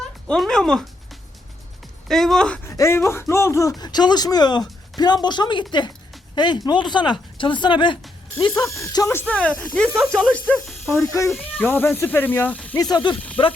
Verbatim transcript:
Olmuyor mu? Eyvah eyvah, ne oldu? Çalışmıyor. Plan boşa mı gitti? Hey, ne oldu sana? Çalışsana be. Nisa çalıştı. Nisa çalıştı. Harikayım. Ya ben süperim ya. Nisa dur, bırak.